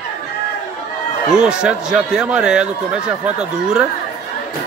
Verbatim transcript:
O certo já tem amarelo, comete a falta dura.